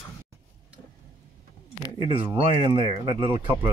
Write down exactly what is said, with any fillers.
It is right in there, that little coupler.